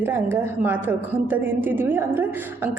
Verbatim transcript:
ಹಂಗೆ ಮಾತು ಹೇಳ್ಕೊತ ನಿಂತಿದ್ವಿ. ಅಂದ್ರೆ ಹಂಗೆ